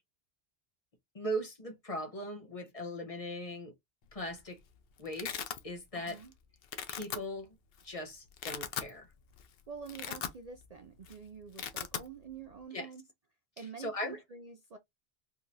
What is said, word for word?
Most of the problem with eliminating plastic waste is that uh-huh. people just don't care. Well, let me ask you this then. Do you recycle in your own home? Yes. In many So I re countries, like